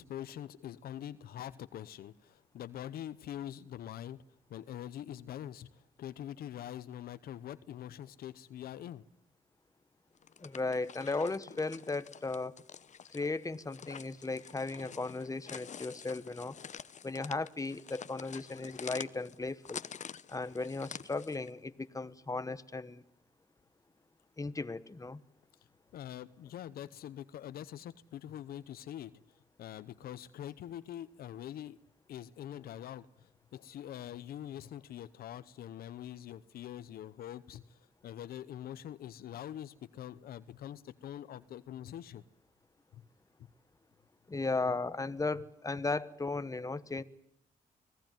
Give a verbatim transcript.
Perceptions is only half the question. The body fuels the mind. When energy is balanced, creativity rises no matter what emotion states we are in. Right, and I always felt that uh, creating something is like having a conversation with yourself, you know. When you're happy, that conversation is light and playful, and when you're struggling, it becomes honest and intimate, you know. Uh, yeah, that's a beca- that's a such beautiful way to say it. Uh, because creativity uh, really is in a dialogue. It's uh, you listening to your thoughts, your memories, your fears, your hopes. Uh, whether emotion is loud is become uh, becomes the tone of the conversation. Yeah, and that and that tone, you know, changes